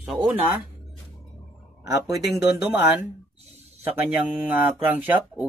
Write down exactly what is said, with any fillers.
So una, uh, pwedeng doon dumaan sa kanyang uh, crankshaft o